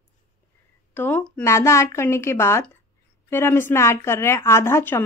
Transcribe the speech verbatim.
तो मैदा ऐड करने के बाद फिर हम इसमें ऐड कर रहे हैं आधा चम्मच